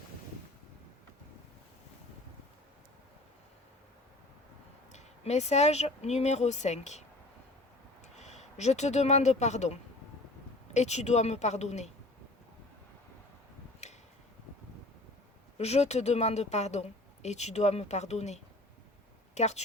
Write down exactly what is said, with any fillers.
Message numéro cinq. Je te demande pardon et tu dois me pardonner. Je te demande pardon et tu dois me pardonner, car tu